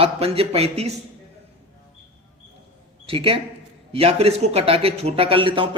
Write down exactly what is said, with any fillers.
सात पंजे पैंतीस, ठीक है, या फिर इसको कटा के छोटा कर लेता हूं,